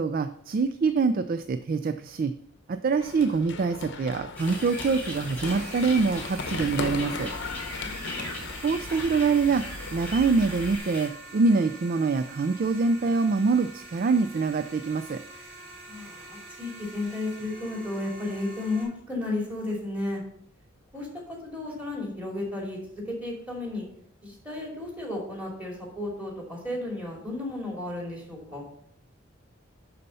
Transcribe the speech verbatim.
が地域イベントとして定着し、新しいゴミ対策や環境教育が始まった例も各地で見られます。こうした広がりが長い目で見て海の生き物や環境全体を守る力につながっていきます。地域全体を取り組むとやっぱり影響も大きくなりそうですね。こうした活動をさらに広げたり続けていくために自治体や行政が行っているサポートとか制度にはどんなものがあるんでしょうか。